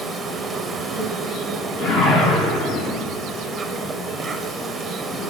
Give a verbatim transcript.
(no speech)